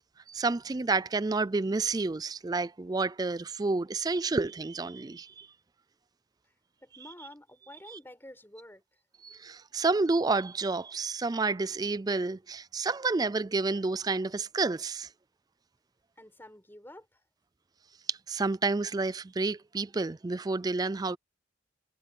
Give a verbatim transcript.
Something that cannot be misused, like water, food, essential things only. But mom, why don't beggars work? Some do odd jobs, some are disabled, some were never given those kind of skills. And some give up? Sometimes life break people before they learn how.